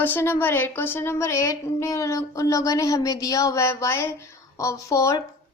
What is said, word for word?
question number eight question number eight में उन लोगों ने हमें दिया हुआ है वाई फोर